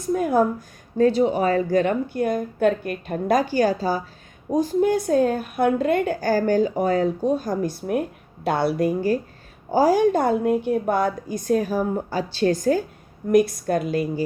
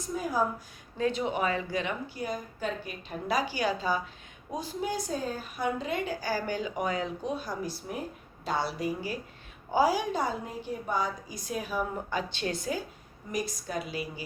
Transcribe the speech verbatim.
इसमें हमने जो ऑयल गरम किया करके ठंडा किया था उसमें से हंड्रेड एम एल ऑयल को हम इसमें डाल देंगे। ऑयल डालने के बाद इसे हम अच्छे से मिक्स कर लेंगे।